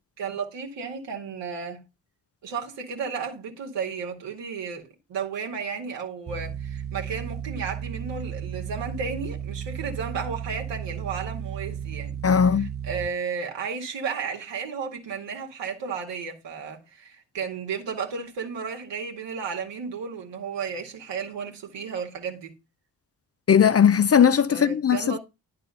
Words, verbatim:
كان لطيف يعني. كان آه، شخص كده لقى في بيته زي ما تقولي دوامة يعني، او آه، مكان ممكن يعدي منه ل- لزمن تاني. مش فكرة زمن بقى، هو حياة تانية اللي هو عالم موازي يعني. اه. آه، عايش فيه بقى الحياة اللي هو بيتمناها في حياته العادية. فكان بيفضل بقى طول الفيلم رايح جاي بين العالمين دول، وان هو يعيش الحياة اللي هو نفسه فيها والحاجات دي. ايه ده، انا حاسه ان انا شفت فيلم نفس فكان الفيلم.